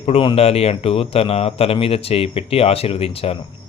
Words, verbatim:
ఎప్పుడు ఉండాలి అంటూ తన తల మీద చేయి పెట్టి ఆశీర్వదించాను.